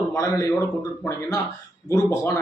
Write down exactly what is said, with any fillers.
ஒரு மனநிலையோடு கொண்டுட்டு போனீங்கன்னா குரு பகவான்